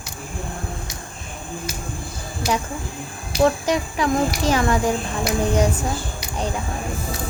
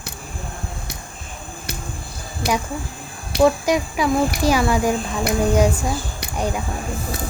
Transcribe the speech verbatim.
দেখো প্রত্যেকটা মূর্তি আমাদের ভালো লেগেছে। এই দেখো